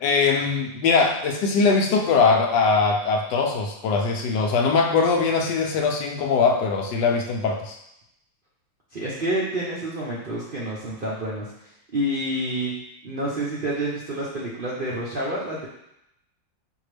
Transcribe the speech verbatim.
Eh, mira, es que sí la he visto, pero a, a, a trozos, por así decirlo. O sea, no me acuerdo bien así de cero a cien cómo va, pero sí la he visto en partes. Sí, es que tiene esos momentos que no son tan buenos. Y no sé si te hayas visto las películas de Rush Hour, las